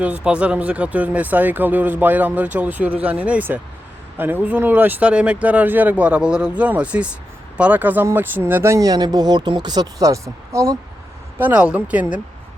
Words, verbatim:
Pazarımızı katıyoruz, mesai kalıyoruz, bayramları çalışıyoruz, hani neyse. Hani uzun uğraşlar, emekler harcayarak bu arabaları alıyoruz ama siz para kazanmak için neden yani bu hortumu kısa tutarsın? Alın. Ben aldım kendim.